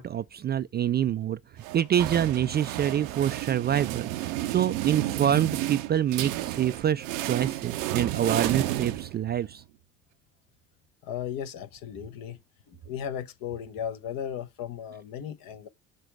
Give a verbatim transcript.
optional anymore. It is a necessary for survival. So informed people make safer choices and awareness saves lives. Uh, yes, absolutely. We have explored India's weather from uh, many angles.